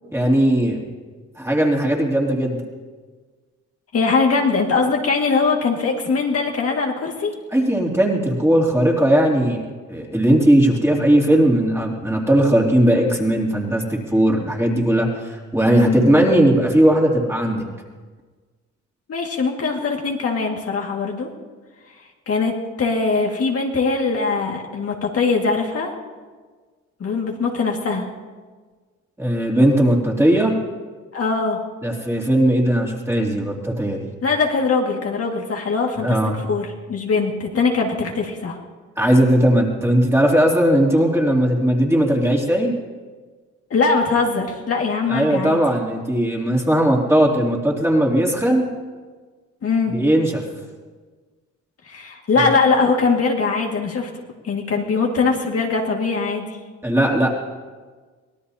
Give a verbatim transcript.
يعني حاجه من الحاجات الجامده جدا. هي حاجة جامدة، انت قصدك يعني اللي هو كان في اكس مين ده اللي كان قاعد على كرسي؟ ايا كانت القوه الخارقه يعني اللي انت شفتيها في اي فيلم من من ابطال الخارقين بقى، اكس مان، فانتاستيك فور، الحاجات دي كلها، ويعني هتتمني ان يبقى في واحده تبقى عندك. ماشي، ممكن اختار اتنين كمان بصراحة برضو. كانت آه، في بنت هي ال- آه، المطاطية دي، عارفها؟ بتمط نفسها. آه، بنت مطاطيه؟ اه. ده في فيلم ايه ده؟ انا ما شفتهاش دي بطاطيه دي. لا ده كان راجل، كان راجل صح، اللي هو فانتاستيك اه. فور، مش بنت. التانية كانت بتختفي صح. عايزه تتمد؟ طب انت تعرفي اصلا ان انت ممكن لما تتمددي ما ترجعيش تاني؟ لا بتهزر، لا يا عم ارجع ايوه عادي. طبعا، انت ما اسمها مطاط، المطاط لما بيسخن امم. بينشف. لا لا لا، هو كان بيرجع عادي، انا شفته يعني كان بيمط نفسه بيرجع طبيعي عادي. لا لا.